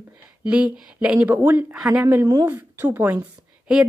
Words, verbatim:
ليه؟ لاني بقول هنعمل موف تو بوينتس، هي